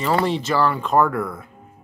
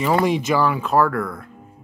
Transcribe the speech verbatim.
The only John Carter